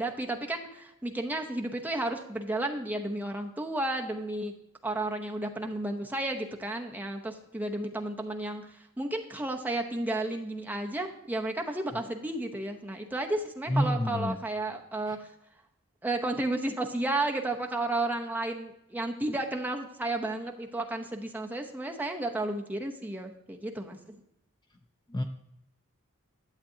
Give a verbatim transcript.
Tapi tapi kan mikirnya hidup itu ya harus berjalan ya demi orang tua, demi orang-orang yang udah pernah membantu saya gitu kan, yang terus juga demi teman-teman yang mungkin kalau saya tinggalin gini aja ya mereka pasti bakal sedih gitu ya. Nah itu aja sih sebenarnya kalau hmm. kalau kayak uh, uh, kontribusi sosial gitu, apakah orang-orang lain yang tidak kenal saya banget itu akan sedih sama saya, sebenarnya saya nggak terlalu mikirin sih ya kayak gitu Mas. Hmm.